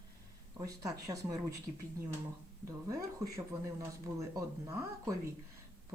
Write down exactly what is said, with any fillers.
Ось так, зараз ми ручки піднімемо доверху, щоб вони у нас були однакові.